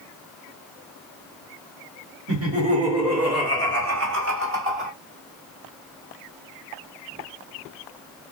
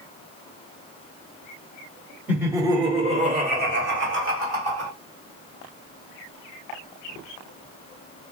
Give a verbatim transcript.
(no speech)